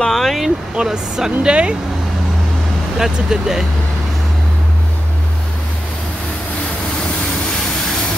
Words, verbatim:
Line on a Sunday, that's a good day.